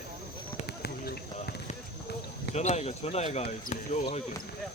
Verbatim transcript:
전화해가 전화해가 이거 할 때.